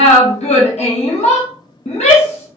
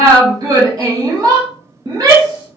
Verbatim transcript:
Have good aim. Miss!